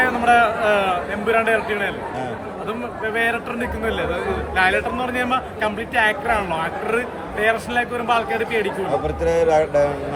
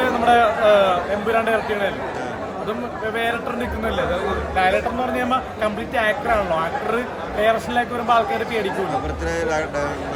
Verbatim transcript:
നമ്മുടെ എമ്പുരാന്റെ ഇറച്ചികളല്ലേ, അതും വേറിട്ട് നിൽക്കുന്നില്ലേ. ലാലേട്ടൻ എന്ന് പറഞ്ഞു കഴിയുമ്പോൾ കംപ്ലീറ്റ് ആക്ടർ ആണല്ലോ. ആക്ടർ പേഴ്സണലായിട്ട് വരുമ്പോൾ ആൾക്കാർ പേടിക്കുള്ളൂ.